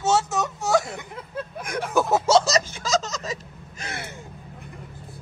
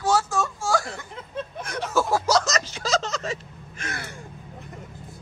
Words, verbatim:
What the fuck? Oh my god!